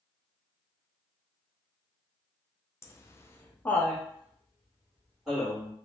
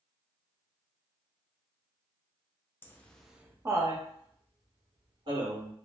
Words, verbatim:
Hi. Hello.